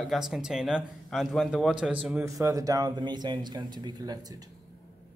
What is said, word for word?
gas container, and when the water is removed further down, the methane is going to be collected.